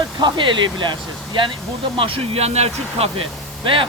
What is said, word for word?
Kafe eləyə bilərsiniz. Yəni burada maşın yuyənlər üçün kafe və ya